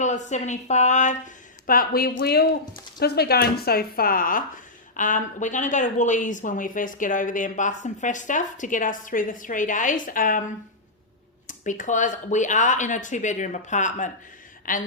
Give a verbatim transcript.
seventy-five, but we will, because we're going so far, um, we're going to go to Woolies when we first get over there and buy some fresh stuff to get us through the three days, um, because we are in a two-bedroom apartment, and